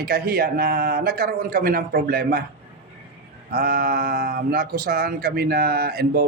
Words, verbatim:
Kahiya na nagkaroon kami ng problema. Uh, nakusahan kami na involved